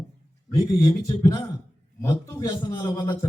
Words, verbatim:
మీకు ఏమి చెప్పినా మత్తు వ్యసనాల వల్ల